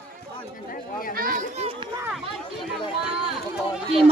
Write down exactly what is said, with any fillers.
กี่